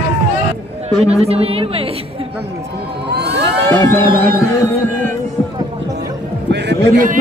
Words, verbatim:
这是因为。